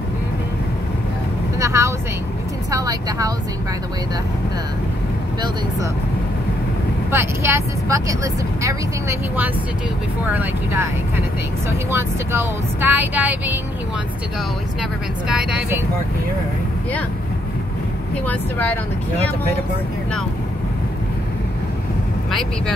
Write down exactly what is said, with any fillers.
Mm-hmm. And the housing. You can tell like the housing by the way the, the buildings look. But he has this bucket list of everything that he wants to do before like you die kind of thing. So he wants to go skydiving. He wants to go, he's never been skydiving. It's a park here, right? Yeah. He wants to ride on the camels. You don't have to pay to park here? No. Might be better.